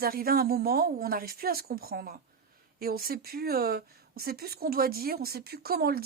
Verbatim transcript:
d'arriver à un moment où on n'arrive plus à se comprendre. Et on ne sait plus, euh, on sait plus ce qu'on doit dire, on ne sait plus comment le dire.